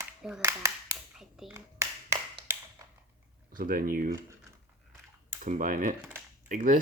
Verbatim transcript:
No, the back, I think. So then you combine it like this.